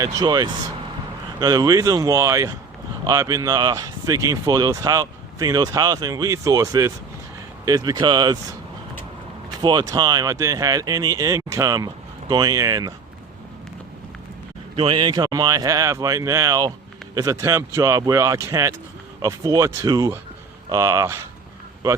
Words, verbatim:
choice. Now the reason why I've been uh, seeking for those house, seeking those housing resources is because for a time I didn't have any income going in. The only income I have right now is a temp job where I can't afford to, uh, where